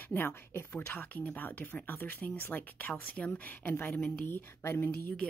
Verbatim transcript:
Now, if we're talking about different other things like calcium and vitamin D, vitamin D you get